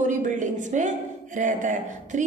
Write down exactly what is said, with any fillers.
Story buildings में रहता है। थ्री